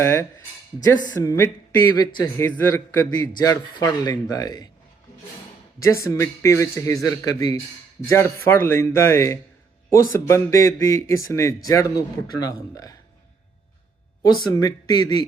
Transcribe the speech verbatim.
ਹੈ ਜਿਸ ਮਿੱਟੀ ਵਿੱਚ ਹਿਜਰ ਕਦੀ ਜੜ ਫੜ ਲੈਂਦਾ ਏ, ਜਿਸ ਮਿੱਟੀ ਵਿੱਚ ਹਿਜਰ ਕਦੀ ਜੜ ਫੜ ਲੈਂਦਾ ਏ, ਉਸ ਬੰਦੇ ਦੀ ਇਸਨੇ ਜੜ ਨੂੰ ਪੁੱਟਣਾ ਹੁੰਦਾ ਹੈ। ਉਸ ਮਿੱਟੀ ਦੀ